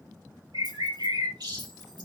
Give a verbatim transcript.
(no speech)